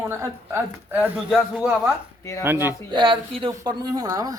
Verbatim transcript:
ਹੁਣ ਦੂਜਾ ਸੂਆ ਵਾ ਤੇਰਾ ਪਲੱਸ ਐਰ ਕੀ ਦੇ ਉੱਪਰ ਨੂੰ ਹੀ ਹੋਣਾ ਵਾ